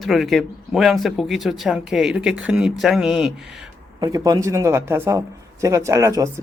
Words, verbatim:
이렇게 모양새 보기 좋지 않게 이렇게 큰 입장이 이렇게 번지는 것 같아서 제가 잘라 주었습니다.